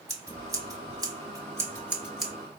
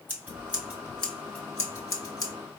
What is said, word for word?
(no speech)